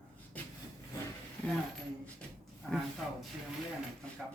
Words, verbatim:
อาหารเก่าเชียงเล่นกำกับ